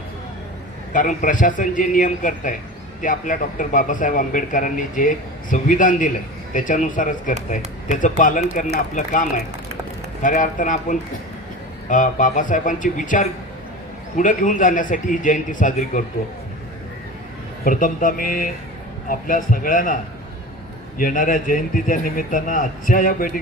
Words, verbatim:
कारण प्रशासन जे नियम करत आहे ते आपल्या डॉक्टर बाबासाहेब आंबेडकरांनी जे संविधान दिलं आहे त्याच्यानुसारच करत आहे, त्याचं पालन करणं आपलं काम आहे. खऱ्या अर्थानं आपण बाबासाहेबांचे विचार पुढे घेऊन जाण्यासाठी ही जयंती साजरी करतो. प्रथमतः मी आपल्या सगळ्यांना येणाऱ्या जयंतीच्या निमित्तानं आजच्या या बैठकी